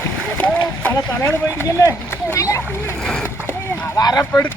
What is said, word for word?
തലേന്ന് പോയിരിക്കല്ലേ വരപ്പെടുത്ത